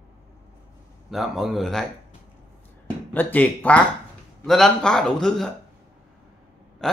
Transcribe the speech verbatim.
Đó, mọi người thấy nó triệt phá, nó đánh phá đủ thứ hết. Đó,